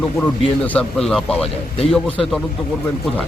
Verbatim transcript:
কোনো DNA sample না পাওয়া যায়। এই অবস্থায় তদন্ত করবেন কোথায়?